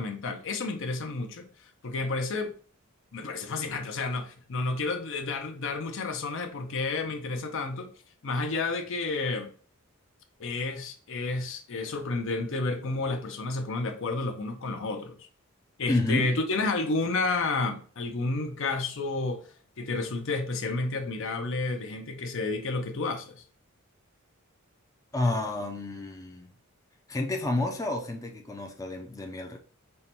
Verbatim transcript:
mental. Eso me interesa mucho porque me parece, me parece fascinante. O sea, no, no, no quiero dar, dar muchas razones de por qué me interesa tanto, más allá de que es, es, es sorprendente ver cómo las personas se ponen de acuerdo los unos con los otros. Este, ¿tú tienes alguna, algún caso que te resulte especialmente admirable de gente que se dedique a lo que tú haces? Am, ¿gente famosa o gente que conozca de, de mi alrededor?